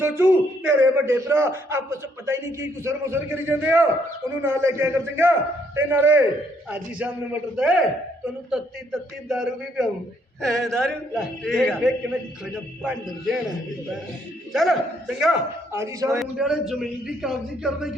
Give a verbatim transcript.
ਸੋਚੂ ਤੇਰੇ ਵੱਡੇ ਭਰਾ ਆਪਸ ਪਤਾ ਹੀ ਨਹੀਂ ਕੀ ਕੁਸਰ ਮੁਸਰ ਕਰੀ ਜਾਂਦੇ ਆ ਉਹਨੂੰ ਨਾਲ ਲੈ ਕੇ ਆ ਕਰ ਚੰਗਾ ਤੇ ਨਾਲੇ ਅੱਜ ਹੀ ਸ਼ਾਮ ਨੂੰ ਮਟਰ ਤੇ ਤੁਹਾਨੂੰ ਤੱਤੀ ਤੱਤੀ ਦਾਰੂ ਵੀ ਪਿਆਉਂ ਹੈ ਦਾਰੂ ਦੇਖ ਦੇਖ ਕਿਵੇਂ ਖਜਾ ਭੰਡ ਦੇਣਾ ਚੱਲ ਚੰਗਾ ਅੱਜ ਹੀ ਸ਼ਾਮ ਮੁੰਡੇ ਵਾਲੇ ਜ਼ਮੀਨ ਦੀ ਕਾਗਜ਼ੀ ਕਰਦੇ